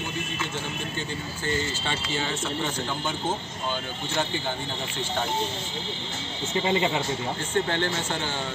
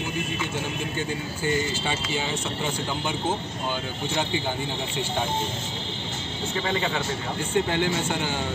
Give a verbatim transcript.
मोदी जी के जन्मदिन के दिन से स्टार्ट किया है, सत्रह सितंबर को, और गुजरात के गांधीनगर से स्टार्ट किया है। इसके पहले क्या करते थे आप? इससे पहले मैं सर